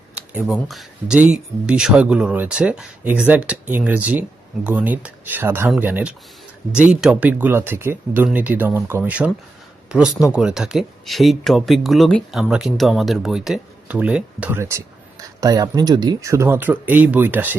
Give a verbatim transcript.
এবং যেই বিষয়গুলো রয়েছে এক্সাক্ট ইংরেজি, গণিত, সাধারণ জ্ঞানের যেই টপিকগুলো থেকে দুর্নীতি দমন কমিশন প্রশ্ন করে থাকে সেই টপিকগুলোই আমরা কিন্তু আমাদের বইতে তুলে ধরেছি। তাই আপনি যদি শুধুমাত্র এই বইটা